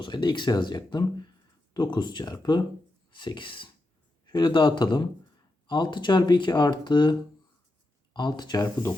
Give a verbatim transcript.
olsaydı x yazacaktım. dokuz çarpı sekiz. Şöyle dağıtalım. altı çarpı iki artı altı çarpı dokuz.